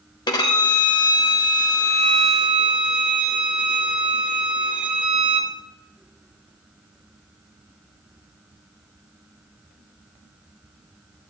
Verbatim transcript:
(no speech)